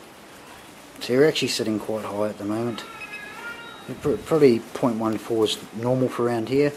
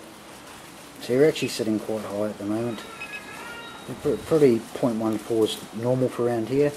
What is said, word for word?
So you're actually sitting quite high at the moment. Probably zero point one four is normal for around here.